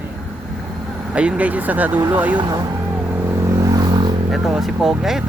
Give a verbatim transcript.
Ayun guys, isa sa dulo, ayun oh. Ito si Pogi, ay